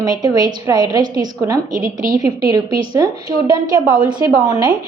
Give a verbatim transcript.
మేమైతే veg fried rice తీసుకున్నాం. ఇది త్రీ ఫిఫ్టీ రూపీస్. చూడ్డానికి ఆ బౌల్సే బాగున్నాయి.